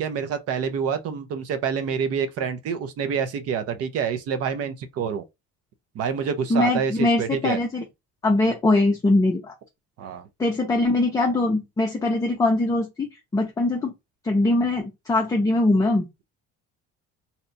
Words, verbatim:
किया, मेरे साथ पहले भी हुआ, तुम तुमसे पहले मेरी भी एक फ्रेंड थी, उसने भी ऐसे ही किया था, ठीक है, इसलिए भाई मैं इनसिक्योर हूँ। भाई मुझे गुस्सा मैं आता है इस चीज मेरे पे, से ठीक है। पहले तेरी, अबे ओए सुन मेरी बात। हाँ। तेरे से पहले मेरी क्या दो मेरे से पहले तेरी कौन सी दोस्त थी? बचपन से तू चड्डी में, साथ चड्डी में घूमे हम।